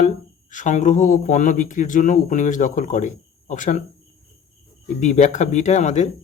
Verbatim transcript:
সংগ্রহ ও পণ্য বিক্রির জন্য উপনিবেশ দখল করে। অপশান বি, ব্যাখ্যা বিটাই আমাদের